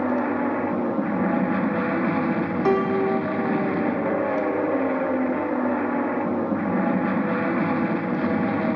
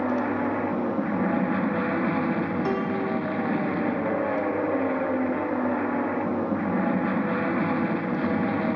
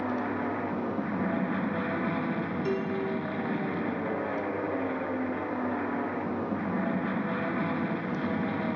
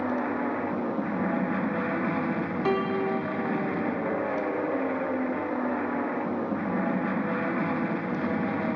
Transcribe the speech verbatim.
(no speech)